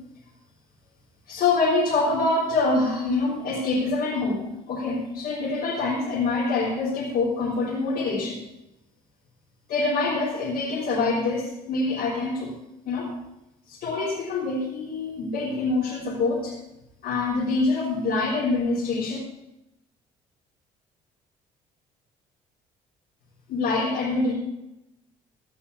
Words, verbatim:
So when we talk about uh, you know escapism and hope, okay. So in difficult times, admired characters give hope, comfort, and motivation. They remind us if they can survive this, maybe I can too. You know, stories become very big emotional support, and the danger of blind administration, blind administration.